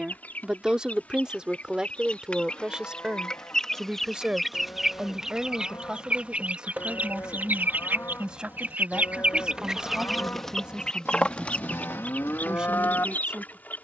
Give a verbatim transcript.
But those of the princes were collected into a precious urn to be preserved, and the urn was deposited in a superb mausoleum, constructed for that purpose on the spot where the princess had been conceived, where she made a great circle.